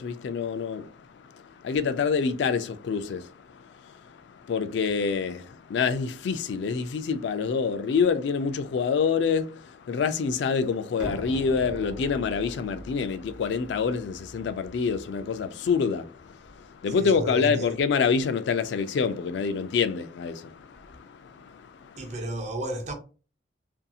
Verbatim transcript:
¿viste? No, no. Hay que tratar de evitar esos cruces. Porque, nada, es difícil, es difícil para los dos. River tiene muchos jugadores, Racing sabe cómo juega River, lo tiene a maravilla Martínez, metió cuarenta goles en sesenta partidos, una cosa absurda. Después sí, tenemos que hablar de por qué Maravilla no está en la selección, porque nadie lo entiende a eso. Y pero, bueno, está